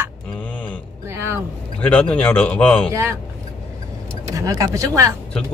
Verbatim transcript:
Ừ. Thấy không? Thấy đến với nhau được phải không? Dạ. Thằng ơi cặp phải súng không? Súng.